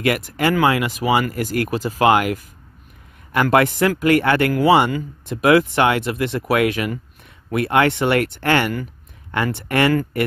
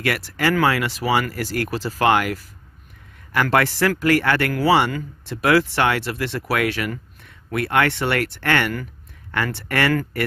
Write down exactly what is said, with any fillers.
get n minus one is equal to five. And by simply adding one to both sides of this equation, we isolate n, and n is